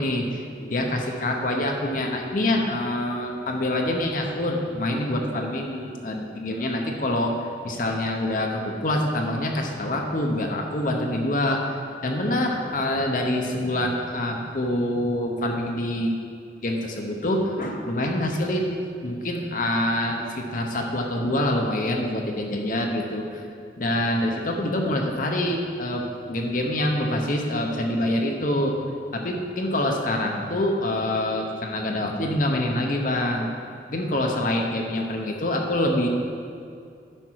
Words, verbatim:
nih, dia kasih ke aku aja akunnya. Nah, ini ya uh, ambil aja nih akun, main buat farming uh, di gamenya. Nanti kalau misalnya udah kekumpul tanahnya kasih tahu aku biar aku bantu dijual. Dan benar uh, dari sebulan aku farming di game tersebut tuh lumayan ngasilin mungkin uh, sekitar satu atau dua lah lumayan buat jajan-jajan gitu. Dan dari situ aku juga mulai tertarik uh, game-game yang berbasis uh, bisa dibayar itu. Tapi mungkin kalau sekarang tuh uh, karena gak ada waktu jadi nggak mainin lagi bang. Mungkin kalau selain game yang farming itu aku lebih